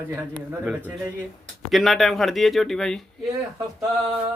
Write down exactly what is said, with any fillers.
ਹਾਂਜੀ ਹਾਂਜੀ ਉਹਨਾਂ ਦੇ ਬੱਚੇ ਨੇ ਜੀ। ਕਿੰਨਾ ਟਾਈਮ ਖੜਦੀ ਹੈ ਝੋਟੀ ਭਾਜੀ? ਇਹ ਹਫਤਾ